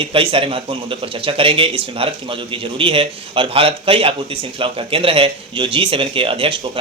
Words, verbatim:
कई सारे महत्वपूर्ण मुद्दों पर चर्चा करेंगे। इसमें भारत की मौजूदगी जरूरी है और भारत कई आपूर्ति श्रृंखलाओं का केंद्र है, जो जी सेवन के अध्यक्ष को